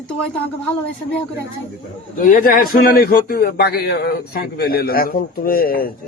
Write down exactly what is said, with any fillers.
তো ওই তো আমাকে ভালোবেসে বিয়ে করেছে। তো এই যে শুনানি বাকি সংখ্যা এখন তুমি